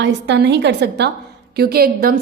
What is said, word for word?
आहिस्ता नहीं कर सकता क्योंकि एकदम